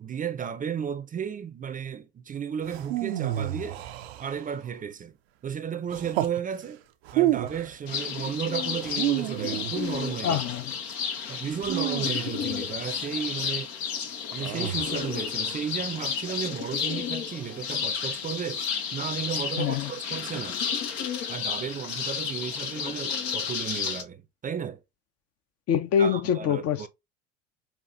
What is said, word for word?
দিয়ে ডাবের মধ্যেই মানে চিংড়িগুলোকে ঢুকিয়ে চাপা দিয়ে আরেকবার ভেপেছে, তো সেটাতে পুরো সেদ্ধ হয়ে গেছে আর ডাবের মানে গন্ধটা পুরো চিংড়ির মধ্যে চলে গেছে, খুব নরম হয়ে গেছে, ভীষণ নরম হয়ে গেছিল চিংড়িটা। আর সেই মানে সেই সুস্বাদু হয়েছিল। সেই যে আমি ভাবছিলাম যে বড় চিংড়ি খাচ্ছি ভেতরটা কচকচ করবে, না দেখলাম অতটা কচকচ করছে না। আর ডাবের গন্ধটা তো চিংড়ির সাথে মানে কত জমিয়ে লাগে, তাই না? এটাই হচ্ছে প্রপার